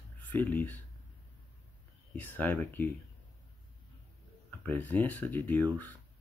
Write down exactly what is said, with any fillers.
feliz. E saiba que a presença de Deus